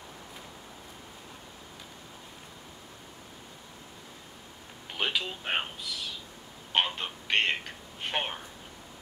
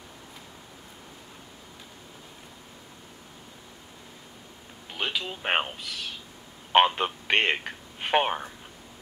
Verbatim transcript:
Little Mouse on the Big Farm.